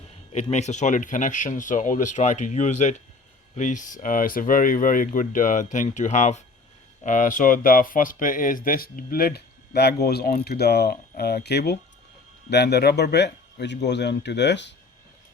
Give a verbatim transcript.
It makes a solid connection, so always try to use it, please. Uh, it's a very very good uh, thing to have. Uh, so the first bit is this lid that goes onto the uh, cable, then the rubber bit which goes onto this,